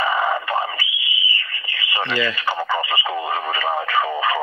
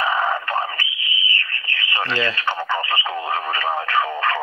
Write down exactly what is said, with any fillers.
Uh, but I'm, you certainly yeah. need to come across a school who would allow it for, for